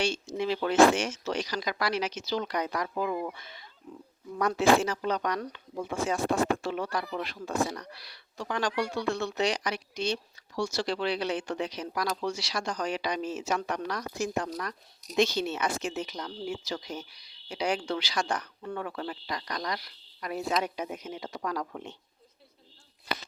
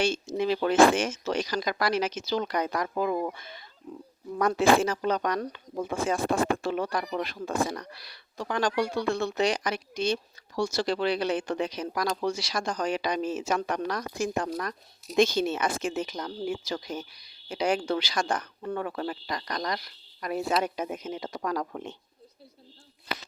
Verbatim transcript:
নেমে পড়েছে। তো এখানকার পানি নাকি চুলকায়, তারপরও মানতেছি না পোলাপান, বলতেছে আস্তে আস্তে তুলো, তারপরও শুনতেছে না। তো পানা ফুল তুলতে তুলতে আরেকটি ফুল চোখে পড়ে গেলে তো দেখেন পানা ফুল যে সাদা হয় এটা আমি জানতাম না, চিনতাম না, দেখিনি, আজকে দেখলাম নিজ চোখে। এটা একদম সাদা, অন্যরকম একটা কালার। আর এই যে আরেকটা দেখেন, এটা তো পানা ফুলই।